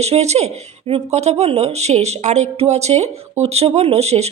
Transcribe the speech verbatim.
হয়েছে? রূপকথা বলল শেষ, আর একটু আছে। উৎস বলল শেষ